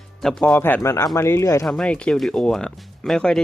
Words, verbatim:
แต่พอแพทมันอัพมาเรื่อยๆทำให้ เค โอ ดี โอ อ่ะไม่ค่อยได้